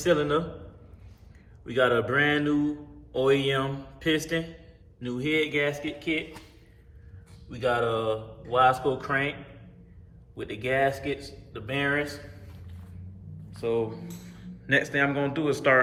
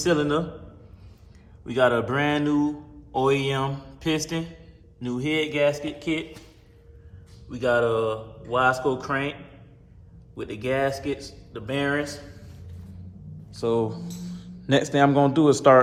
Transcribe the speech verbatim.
cylinder. We got a brand new O E M piston, new head gasket kit. We got a Wasco crank with the gaskets, the bearings. So next thing I'm gonna do is start